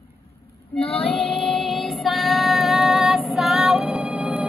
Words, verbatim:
Nói xa